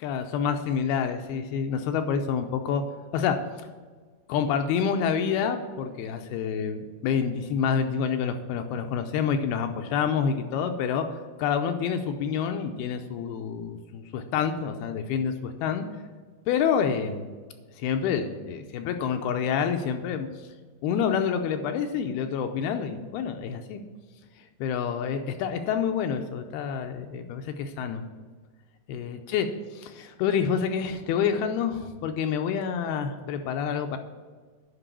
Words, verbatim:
Claro, son más similares, sí, sí. Nosotros por eso un poco, o sea, compartimos la vida porque hace veinte, más de veinticinco años que nos, que nos- que nos conocemos y que nos apoyamos y que todo, pero cada uno tiene su opinión y tiene su, su, su stand, o sea, defiende su stand, pero eh, siempre, eh, siempre con cordial y siempre uno hablando lo que le parece y el otro opinando, y bueno, es así. Pero eh, está, está muy bueno eso, está, eh, me parece que es sano. Eh, che, Rodri, vos sabés que te voy dejando porque me voy a preparar algo para